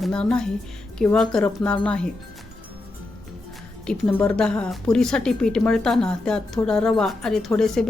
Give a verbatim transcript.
होणार नाही किंवा करपणार नाही. टिप नंबर दहा, पुरीसाठी पीठ मळताना त्यात थोडा रवा आणि थोडेसे